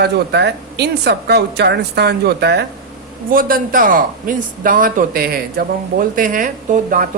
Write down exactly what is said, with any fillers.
जो होता है इन सब का उच्चारण स्थान जो होता है वो दंतः मीन्स दांत होते हैं। जब हम बोलते हैं तो दांतों